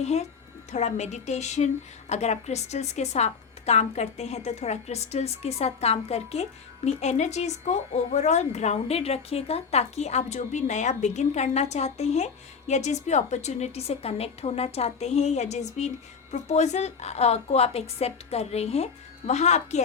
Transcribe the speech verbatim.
हैं थोड़ा मेडिटेशन, अगर आप क्रिस्टल्स के साथ काम करते हैं तो थोड़ा क्रिस्टल्स के साथ काम करके अपनी एनर्जीज़ को ओवरऑल ग्राउंडेड रखिएगा, ताकि आप जो भी नया बिगिन करना चाहते हैं या जिस भी अपॉर्चुनिटी से कनेक्ट होना चाहते हैं या जिस भी प्रपोजल को आप एक्सेप्ट कर रहे हैं वहाँ आपकी